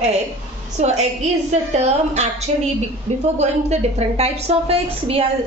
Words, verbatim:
egg. So egg is the term actually, be before going to the different types of eggs, we are